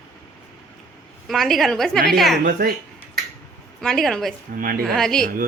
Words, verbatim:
मांडी घालून बस ना बेटा, मांडी घालून बस, मांडी घालून बस. मांडी घाली.